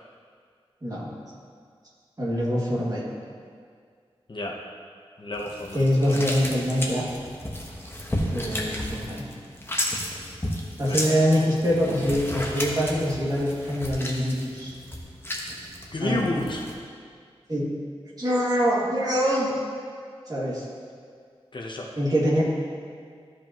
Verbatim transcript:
No, al Lego Fortnite. Ya, Lego Fortnite. Que es básicamente el Minecraft. Hacer X P para conseguir páginas y varios páginas. ¿Tribus? Sí. ¿Sabes? ¿Qué es eso? El que tenía...